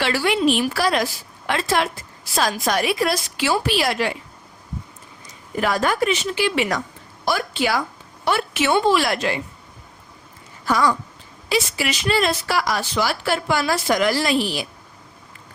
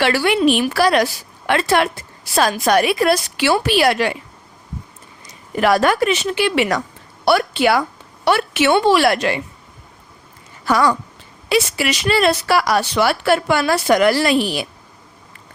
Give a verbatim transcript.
कड़वे नीम का रस अर्थात सांसारिक रस क्यों पिया जाए? राधा कृष्ण के बिना और क्या और क्यों बोला जाए? हाँ, इस कृष्ण रस का आस्वाद कर पाना सरल नहीं है।